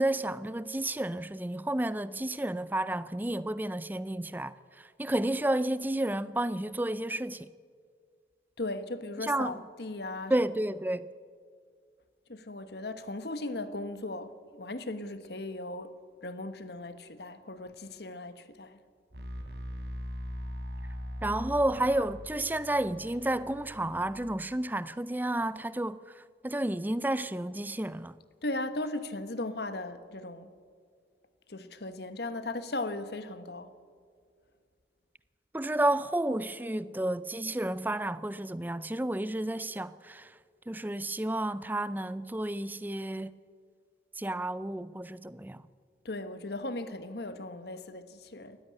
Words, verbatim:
在想这个机器人的事情，你后面的机器人的发展肯定也会变得先进起来，你肯定需要一些机器人帮你去做一些事情。对，就比如说扫像，地啊什对么的，对对，就是我觉得重复性的工作完全就是可以由人工智能来取代，或者说机器人来取代的。然后还有就现在已经在工厂啊这种生产车间啊，它就它就已经在使用机器人了。对啊，都是全自动化的这种，就是车间，这样的它的效率都非常高。不知道后续的机器人发展会是怎么样。其实我一直在想，就是希望它能做一些家务或者怎么样。对，我觉得后面肯定会有这种类似的机器人。